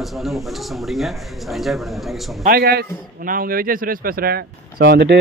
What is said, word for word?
So வந்து உங்கள் பர்ச்சேஸை முடிங்க. ஸோ என்ஜாய் பண்ணுங்கள். Thank you so much. Hi guys, நான் உங்கள் விஜய் சுரேஷ் பேசுகிறேன். ஸோ வந்துட்டு